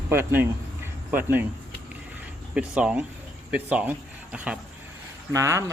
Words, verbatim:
เปิดหนึ่งเปิดหนึ่งปิดสองปิดสองนะครับน้ำ